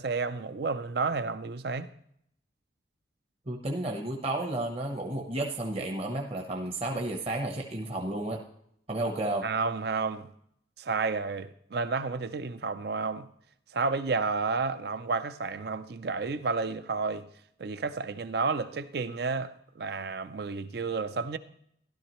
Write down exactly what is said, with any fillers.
xe ông ngủ ông lên đó hay là ông đi buổi sáng? Tôi tính là đi buổi tối lên nó ngủ một giấc xong dậy mở mắt là tầm sáu bảy giờ sáng là check in phòng luôn á. Không thấy ok không? Không không, sai rồi, lên đó không có cho check in phòng đâu ông. Sáu bây giờ á, là ông qua khách sạn là ông chỉ gửi vali được thôi, tại vì khách sạn trên đó lịch check in á là mười giờ trưa là sớm nhất.